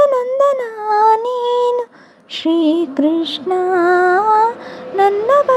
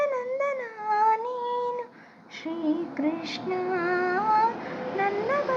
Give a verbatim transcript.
ನಂದನ ನೀನು ಶ್ರೀಕೃಷ್ಣ ನನ್ನ